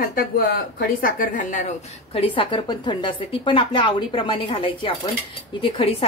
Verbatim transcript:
घालता खडी साखर घालणार आहोत. खडी साखर पण थंड असते, ती पण आपल्या आवडीप्रमाणे घालायची आपण. इथे खडी